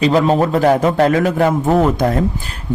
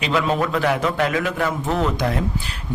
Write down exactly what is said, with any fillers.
एक बार मैं और बताता हूँ, पैरेललोग्राम वो होता है